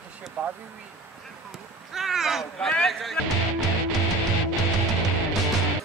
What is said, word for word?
बावी हुई